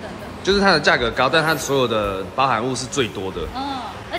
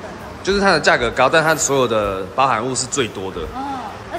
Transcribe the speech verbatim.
就是它的价格高，但它所有的包含物是最多的。嗯，而